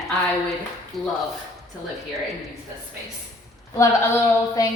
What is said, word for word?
I would love to live here and use this space. Love a little thing